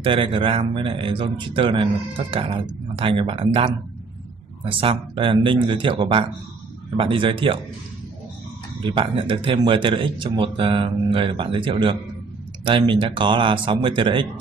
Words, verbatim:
Telegram với lại Zone Twitter này tất cả là thành cái bạn ấn đăng là xong. Đây là link giới thiệu của bạn, bạn đi giới thiệu thì bạn nhận được thêm mười T R X cho một người bạn giới thiệu được. Đây mình đã có là sáu mươi T R X.